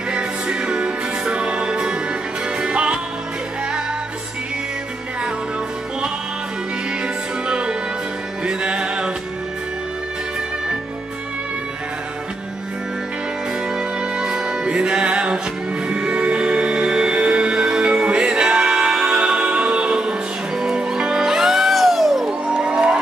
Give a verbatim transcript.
Without you, without you.